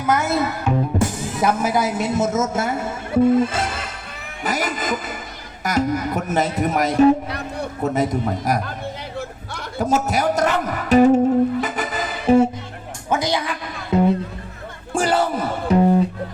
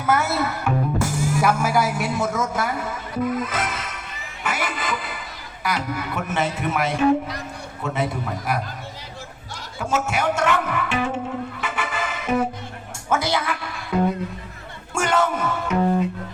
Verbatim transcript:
ไหมจำไม่ได้เม้นหมดรถนะไหมอ่ะคนไหนถือไม้คนไหนถือไม้อ่ะทั้งหมดแถวตรงวันที่ยักษ์มือลง